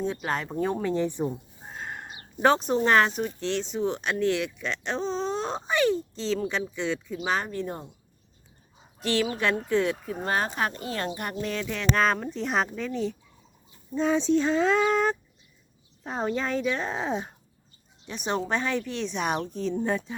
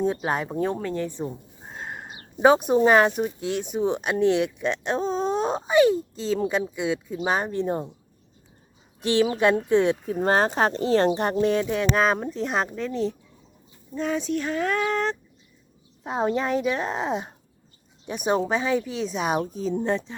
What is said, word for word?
เงืดหลายบางยมไม่ใหญ่สูงดอกสูงาสูจิสูอันนี้ก็โอ้ยจีมกันเกิดขึ้นมาพี่น้องจีมกันเกิดขึ้นมาคักเอียงคักเนแทงามันสิหักได้นี่งาสิหักสาวใหญ่เด้อจะส่งไปให้พี่สาวกินนะจ๊ะ